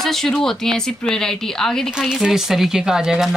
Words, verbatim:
से शुरू होती है ऐसी वैरायटी। आगे दिखाइए सर। इस तरीके का आ जाएगा